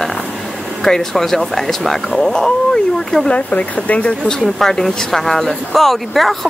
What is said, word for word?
Uh, kan je dus gewoon zelf ijs maken. Oh, hier word ik heel blij van. Ik denk dat ik misschien een paar dingetjes ga halen. Wow, die berg